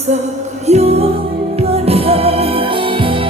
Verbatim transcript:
Yollarda